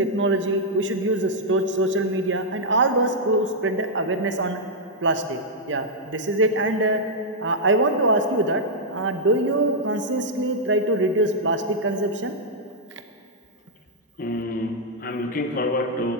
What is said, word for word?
technology, we should use the social media and all those to spread the awareness on plastic. Yeah, this is it. And uh, uh, I want to ask you that uh, do you consciously try to reduce plastic consumption? Mm, I'm looking forward to